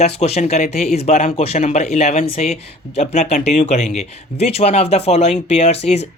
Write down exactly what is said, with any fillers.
दस क्वेश्चन करे थे, इस बार हम क्वेश्चन नंबर इलेवन से अपना कंटिन्यू करेंगे। Which one of the following pairs is